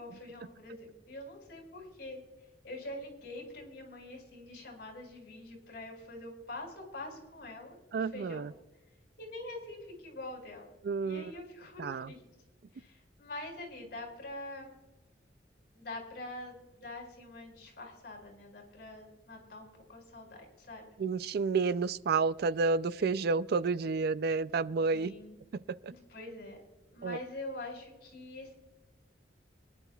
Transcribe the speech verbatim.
o feijão preto. E eu não sei por quê. Eu já liguei pra minha mãe assim de chamada de vídeo pra eu fazer o passo a passo com ela do Aham. feijão, e nem assim fica igual o dela. E aí eu Hum, fico muito tá. triste. Mas ali dá pra dá pra dar assim uma disfarçada, né, dá pra matar um pouco a saudade, sabe? Sentir menos falta do do feijão todo dia, né, da mãe. Sim, pois é. É. Mas eu acho que esse